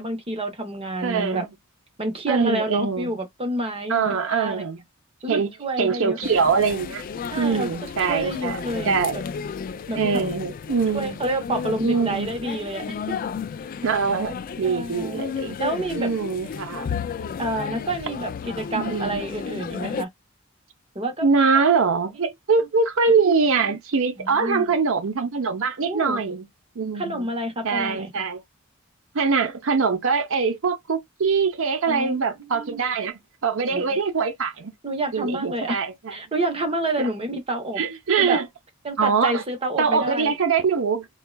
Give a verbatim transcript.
บางทีเราทำงานมันแบบมันเครียดมาแล้วเนาะอยู่กับต้นไม้อะไรอย่างเงี้ยเห็นเห็นเขียวๆอะไรอย่างเงี้ยใช่ใช่ใช่ช่วยเขาเรียกว่าปลอบประโลมจิตใจได้ดีเลยอ่ะดีดีเลยแล้วมีแบบเอ่อแล้วก็มีแบบกิจกรรมอะไรอื่นๆอีกไหมคะหรือว่าก็น้าเหรอไม่ไม่ค่อยมีอ่ะชีวิตอ๋อทำขนมทำขนมบ้างนิดหน่อยขนมอะไรครับใช่ใช่ขนมขนมก็ไอ้พวกคุกกี้เค้กอะไรแบบพอกินได้นะก็ไม่ได้ไม่ได้ไว้ขายหนูอยากทำมากเลยใช่ใช่หนูอยากทำมากเลยแต่หนูไม่มีเตาอบแบบยังตัดใจซื้อเตาอบเตาอบเล็กๆก็ได้หนู